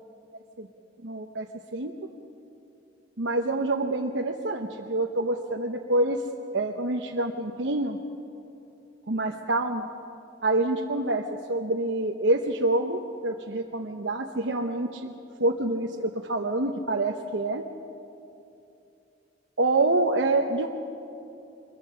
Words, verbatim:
no P S cinco, mas é um jogo bem interessante, viu? Eu tô gostando. Depois, é, quando a gente tiver um tempinho, com mais calma, aí a gente conversa sobre esse jogo, para eu te recomendar, se realmente for tudo isso que eu tô falando, que parece que é, ou é, de